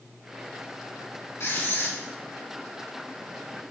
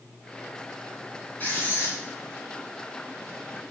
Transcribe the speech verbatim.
(no speech)